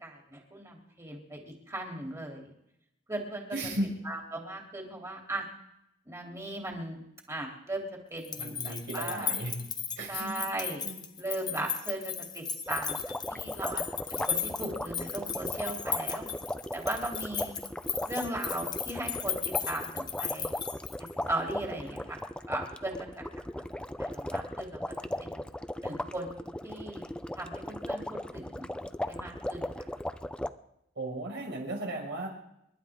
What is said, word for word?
กลายเป็นผู้นำ Trend ไปอีกขั้นหนึ่งเลย เพื่อน ๆ ก็จะติดตามเรามากขึ้น เพราะว่า อะ นางนี่มัน อะ เริ่มจะเป็นมันมแบบีทีวล่า หลาย ใช่ เริ่มแล้ว เพื่อนก็จะติดตาม ที่เราอาจจะเป็นคนที่ถูกลืมในโลก Social ไปแล้ว แต่ว่าเรามีเรื่องราวที่ให้คนติดตามกันไป เป็น Story อะไรอย่างเงี้ยค่ะ อ่า เพื่อนก็จะ มากขึ้น เราก็จะเป็น หนึ่ง คนที่ทำให้เพื่อน ๆ พูดถึงได้มากขึ้นค่ะ โอ้โฮ ถ้าอย่างงั้นก็แสดงว่า